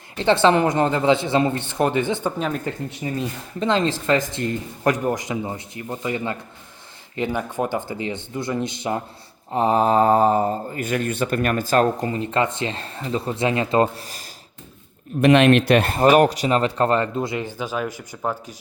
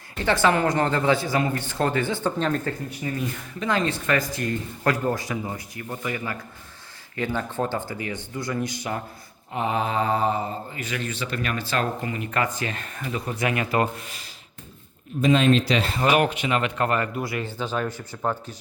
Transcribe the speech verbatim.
I tak samo można odebrać, zamówić schody ze stopniami technicznymi, bynajmniej z kwestii choćby oszczędności, bo to jednak, jednak kwota wtedy jest dużo niższa, a jeżeli już zapewniamy całą komunikację dochodzenia, to bynajmniej te rok, czy nawet kawałek dłużej zdarzają się przypadki,